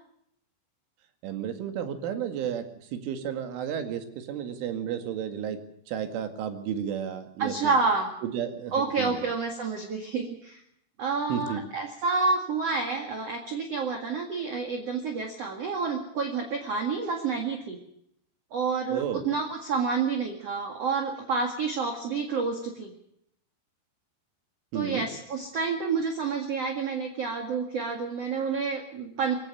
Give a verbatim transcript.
Embrace मतलब होता है ना जो एक सिचुएशन आ गया गेस्ट के सामने जैसे एम्ब्रेस हो गया लाइक चाय का कप गिर गया या अच्छा, फिर कुछ ऐ ओके, हुँ, ओके, मैं समझ गई। अ, हुँ, हुँ, ऐसा हुआ है अ, एक्चुअली क्या हुआ था ना कि अ, एकदम से गेस्ट आ गए और कोई घर पे था नहीं, बस मैं ही थी और ओह! उतना कुछ सामान भी नहीं था और पास की शॉप्स भी क्लोज़्ड थी। तो हुँ। यस, उस टाइम पे मुझे समझ नहीं आया कि मैंने क्या दूँ, क्या दूँ? मैंने उन्हें पन